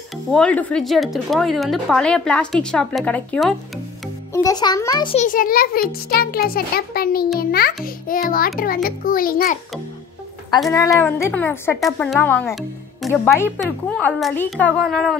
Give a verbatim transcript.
Old fridge எடுத்துருக்கோம். இது வந்து பழைய பிளாஸ்டிக் ஷாப்பில் கிடைக்கும். இந்த சம்மர் சீசனில் ஃப்ரிட்ஜ் டேங்க்கில் செட்டப் பண்ணிங்கன்னா வாட்டர் வந்து கூலிங்காக இருக்கும். அதனால் வந்து நம்ம செட்டப் பண்ணலாம் வாங்க. இங்கே பைப் இருக்கும், அதில் லீக் ஆகும். அதனால்